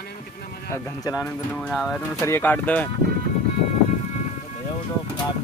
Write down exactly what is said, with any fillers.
Gun चलाने में कितना मजा आ रहा है। तुम सर ये काट दो भैया, वो तो काट